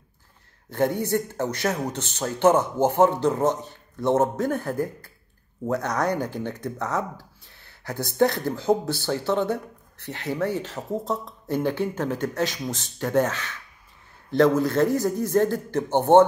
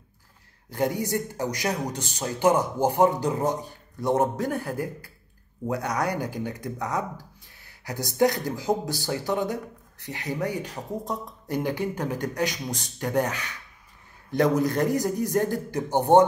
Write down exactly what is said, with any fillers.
غريزة أو شهوة السيطرة وفرض الرأي. لو ربنا هداك وأعانك إنك تبقى عبد، هتستخدم حب السيطرة ده في حماية حقوقك، إنك أنت ما تبقاش مستباح. لو الغريزة دي زادت تبقى ظالم.